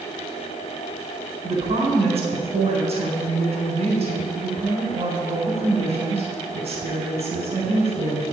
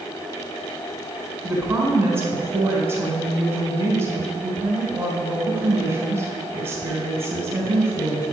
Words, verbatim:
The problem is the forests are being different use depending on local conditions, experiences, and influences.